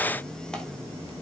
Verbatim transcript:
(no speech)